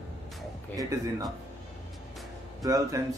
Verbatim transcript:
Okay. It is enough. twelve cents